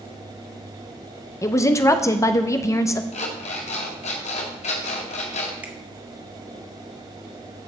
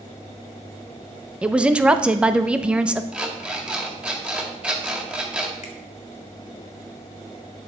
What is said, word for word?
It was interrupted by the reappearance of...